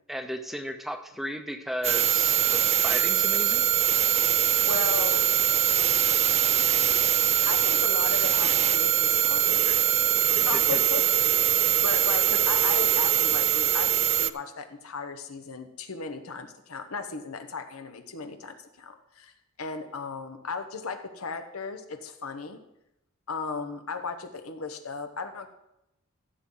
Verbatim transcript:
And it's in your top three because the fighting's amazing? Well, I think a lot of it has to do with this But like, cause I, I actually like, I watched that entire season too many times to count. Not season, that entire anime too many times to count. And um, I just like the characters. It's funny. Um, I watch it the English dub. I don't know